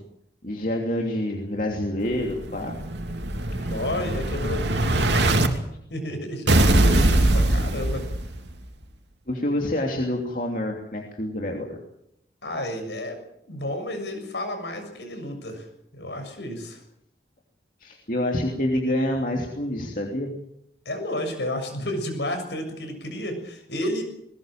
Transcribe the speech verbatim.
de jogador de brasileiro, pá. Olha, o que você acha do Conor McGregor? Ah, ele é bom, mas ele fala mais do que ele luta. Eu acho isso. Eu acho que ele ganha mais por isso, sabia? É lógico, eu acho doido demais, tanto que ele cria. Ele